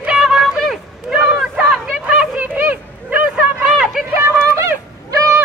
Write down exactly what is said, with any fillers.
Terroristes, nous sommes des pacifistes. Nous sommes pas des terroristes.